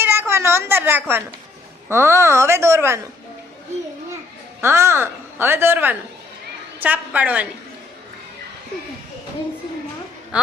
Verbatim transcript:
રાખવાનો, અંદર રાખવાનું. હા હવે દોરવાનું. હા હવે દોરવાનું. ચાપ પાડવાની.